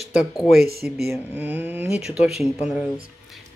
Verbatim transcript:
такое себе. Мне что-то вообще не понравилось.